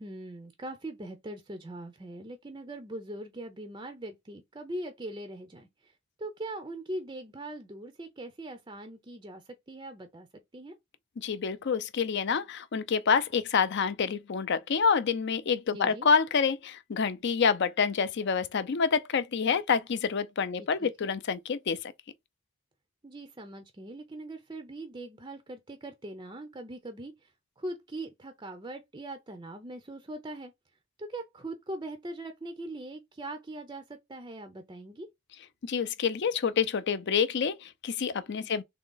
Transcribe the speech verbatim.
हुँ, काफ़ी बेहतर सुझाव है, लेकिन अगर बुज़ुर्ग या बीमार व्यक्ति कभी अकेले रह जाएँ, तो क्या उनकी देखभाल दूर से कैसे आसान की जा सकती है, आप बता सकती हैं? जी बिल्कुल, उसके लिए ना उनके पास एक साधारण टेलीफ़ोन रखें और दिन में एक दो बार जी, कॉल करें। घंटी या बटन जैसी व्यवस्था भी मदद करती है ताकि ज़रूरत पड़ने पर वे ठीक है। तुरंत संकेत दे सकें। जी, समझ गई, लेकिन अगर फिर भी देखभाल करते-करते ना कभी-कभी खुद की थकावट या तनाव महसूस होता है, तो क्या खुद को बेहतर रखने के लिए क्या किया जा सकता है, आप बताएँगी? जी, उसके लिए छोटे-छोटे ब्रेक लें, किसी अपने से